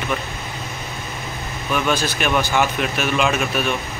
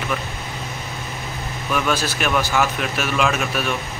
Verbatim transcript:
और बस इसके पास हाथ फेरते तो लाड करते जो